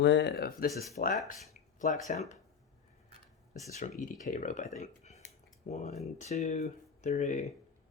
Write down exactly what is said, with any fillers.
This is flax, flax hemp. This is from E D K rope, I think. One, two, three,